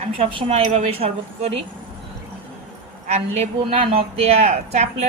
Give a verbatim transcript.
আমি সবসময় এভাবে শরবত করি। আর লেবু না নখ দেয়া চাপলে